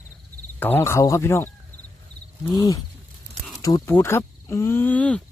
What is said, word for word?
กองเขาครับพี่น้องนี่จูดปูดครับอืม